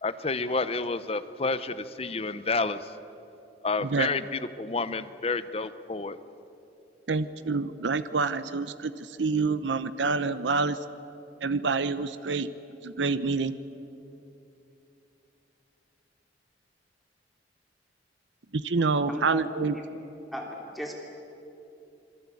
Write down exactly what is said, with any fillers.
I tell you what, it was a pleasure to see you in Dallas. A very beautiful woman, very dope poet. Thank you. Likewise, it was good to see you, Mama Donna, Wallace, everybody. It was great. It was a great meeting. But you know, holidays. Uh, just